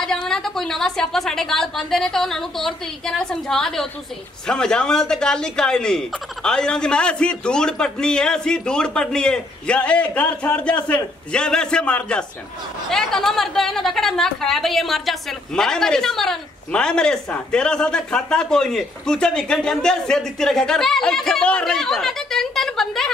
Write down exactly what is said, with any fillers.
जावना तो कोई नवा सियापा साडे गाल पांदे ने तो उन्हां नूं तौर तरीके नाल समझा दिओ तुसीं। समझावना ते गल ही काई नहीं। आज इन्हां दी मैं असीं धूड़ पटनी है, असीं धूड़ पटनी है, या ए घर छड़ जासन या वैसे मर जासन। ए कनो मरदो इन्हां दा केड़ा नख है भई ए मर जासन। मैं मरे ना मरन, मैं मरे सा तेरा साथ खाता कोई नहीं। तू च विकन अंदर से दित्ती रखा कर, इत्थे बाहर नहीं कर। उन्हां दे तीन तीन बंदे